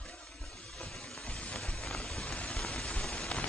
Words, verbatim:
(no speech)